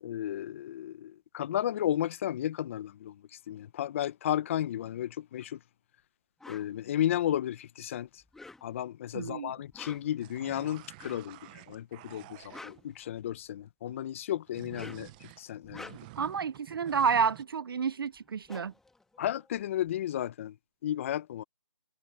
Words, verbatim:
Ee, kadınlardan biri olmak istemem. Niye kadınlardan biri olmak isteyeyim yani? Ta, belki Tarkan gibi hani böyle çok meşhur. Ee, Eminem olabilir, fifty Cent. Adam mesela zamanın kingiydi. Dünyanın kralıydı yani. O en popüler olduğu zaman. üç sene, dört sene. Ondan iyisi yoktu Eminem'le fifty Cent'le. Ama ikisinin de hayatı çok inişli çıkışlı. Hayat dediğin öyle değil mi zaten? İyi bir hayat mı var?